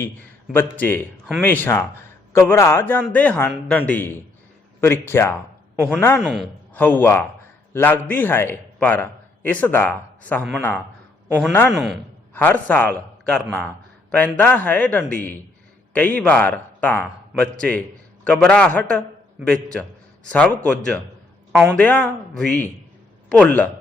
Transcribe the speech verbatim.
ਬੱਚੇ ਹਮੇਸ਼ਾ ਘਬਰਾ ਜਾਂਦੇ ਹਨ। ਡੰਡੀ ਪ੍ਰੀਖਿਆ ਉਹਨਾਂ ਨੂੰ ਹਊਆ ਲੱਗਦੀ ਹੈ, ਪਰ ਇਸ ਦਾ ਸਾਹਮਣਾ ਉਹਨਾਂ ਨੂੰ ਹਰ ਸਾਲ ਕਰਨਾ ਪੈਂਦਾ ਹੈ। ਡੰਡੀ ਕਈ ਵਾਰ ਤਾਂ ਬੱਚੇ ਘਬਰਾਹਟ ਵਿੱਚ ਸਭ ਕੁਝ ਆਉਂਦਿਆਂ ਵੀ ਭੁੱਲ